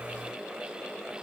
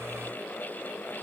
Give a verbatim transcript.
(no speech)